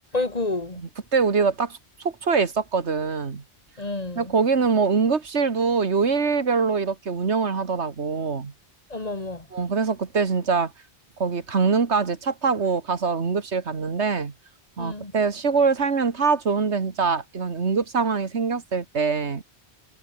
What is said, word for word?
어이구. 그때 우리가 딱 속- 속초에 있었거든. 근데 응. 거기는 뭐 응급실도 요일별로 이렇게 운영을 하더라고. 어머머. 어, 그래서 그때 진짜 거기 강릉까지 차 타고 가서 응급실 갔는데, 어, 응. 그때 시골 살면 다 좋은데 진짜 이런 응급 상황이 생겼을 때